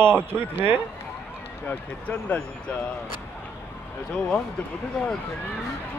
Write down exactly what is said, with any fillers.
와 저게 돼? 야 개쩐다 진짜. 야 저거 한번 못해서 되니?